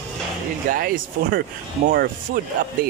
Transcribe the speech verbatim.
Yun guys, for more food update.